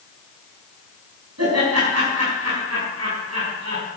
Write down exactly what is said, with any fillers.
(no speech)